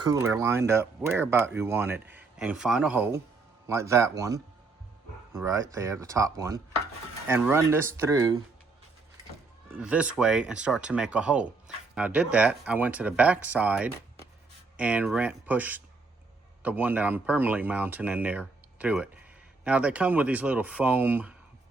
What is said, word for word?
cooler lined up where about you want it, and find a hole like that one right there, the top one, and run this through this way and start to make a hole. Now I did that. I went to the back side and ran, pushed the one that I'm permanently mounting in there through it. Now they come with these little foam